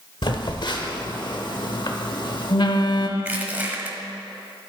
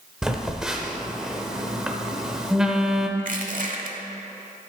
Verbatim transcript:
(no speech)